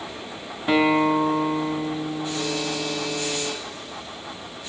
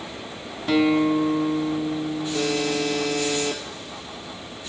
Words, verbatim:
(no speech)